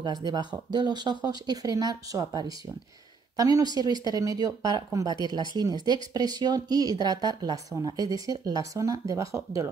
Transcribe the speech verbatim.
debajo de los ojos y frenar su aparición. También nos sirve este remedio para combatir las líneas de expresión y hidratar la zona, es decir, la zona debajo de los ojos.